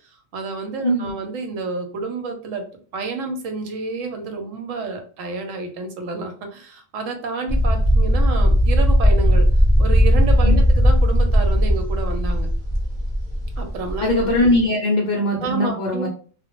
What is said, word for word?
அத வந்து ம். நான் வந்து இந்த குடும்பத்தில பயணம் செஞ்சே வந்து ரொம்ப டயர்ட் ஆயிட்டேன்னு சொல்லலாம். அத தாண்டி பார்த்தீங்கன்னா, இரவு பயணங்கள். ஒரு இரண்டு ம். பயணத்துக்கு தான் குடும்பத்தார் வந்து எங்க கூட வந்தாங்க. அப்புறம்லாம் வந்து அதுக்கப்புறம் நீங்க ரெண்டு பேர் மட்டும் ஆமா. தான் போற மாரி.